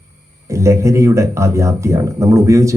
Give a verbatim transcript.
ലഹരിയുടെ ആ വ്യാപ്തിയാണ് നമ്മൾ ഉപയോഗിച്ച്